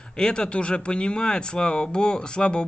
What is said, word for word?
Этот уже понимает, слава богу, слава